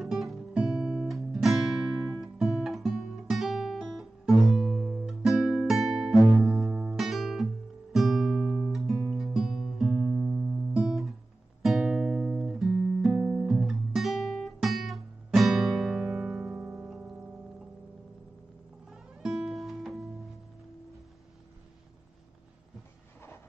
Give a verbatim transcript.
(no speech)